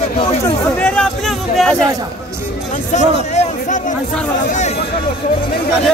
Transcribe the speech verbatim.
मेरा अपना मोबाइल है।